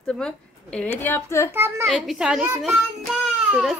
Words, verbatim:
Yaptı mı? Evet yaptı. Tamam. Evet bir tanesini. Sıra